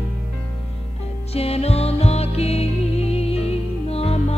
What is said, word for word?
lleno